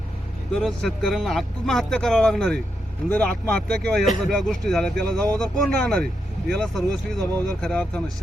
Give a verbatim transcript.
तर शेतकऱ्यांना आत्महत्या करावं लागणार आहे. जर आत्महत्या किंवा या सगळ्या गोष्टी झाल्या त्याला जबाबदार कोण राहणार आहे? याला सर्वस्वी जबाबदार खऱ्या अर्थानं